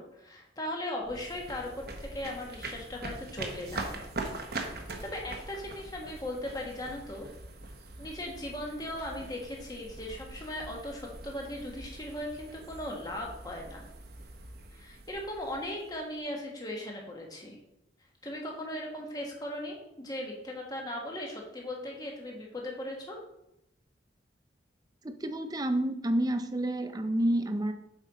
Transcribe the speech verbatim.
তাহলে অবশ্যই তার উপর থেকে আমার বিশ্বাসটা হয়তো চলে যাবে। তবে একটা জিনিস আমি বলতে পারি, জানো তো, নিজের জীবন দিয়েও আমি দেখেছি যে সবসময় অত সত্যবাদী যুধিষ্ঠির হয়ে কিন্তু কোনো লাভ হয় না। এরকম অনেক আমি সিচুয়েশনে পড়েছি। তুমি কখনো এরকম ফেস করোনি যে মিথ্যে কথা না বলে সত্যি বলতে গিয়ে তুমি বিপদে পড়েছো? সত্যি বলতে আম- আমি আসলে আমি আমার